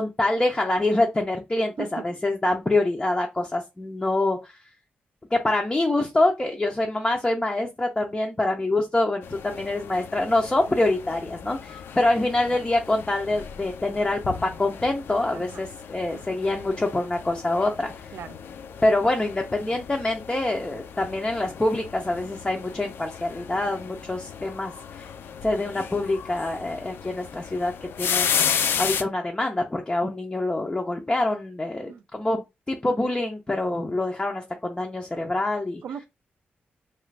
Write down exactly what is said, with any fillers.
con tal de jalar y retener clientes, a veces dan prioridad a cosas no... que para mi gusto, que yo soy mamá, soy maestra también, para mi gusto, bueno, tú también eres maestra, no son prioritarias, ¿no? Pero al final del día, con tal de, de tener al papá contento, a veces eh, se guían mucho por una cosa u otra. Claro. Pero bueno, independientemente, eh, también en las públicas a veces hay mucha imparcialidad, muchos temas. Sé de una pública eh, aquí en nuestra ciudad que tiene ahorita una demanda porque a un niño lo, lo golpearon eh, como tipo bullying, pero lo dejaron hasta con daño cerebral y ¿Cómo?